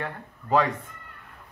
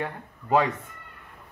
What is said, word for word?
क्या है? वॉइस।